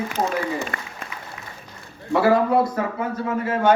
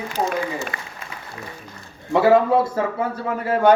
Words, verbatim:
मगर हम लोग सरपंच बन गए भाई।